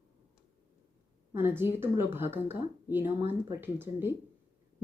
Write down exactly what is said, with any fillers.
మన జీవితంలో భాగంగా ఈ నామాన్ని పఠించండి.